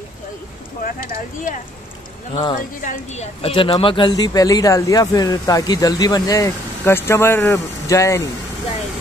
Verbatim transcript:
थोड़ा सा डाल दिया, नमक हल्दी डाल दिया। अच्छा, नमक हल्दी पहले ही डाल दिया फिर, ताकि जल्दी बन जाए, कस्टमर जाए नहीं।